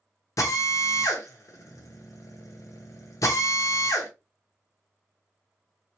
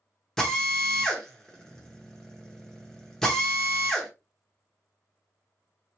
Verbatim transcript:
(no speech)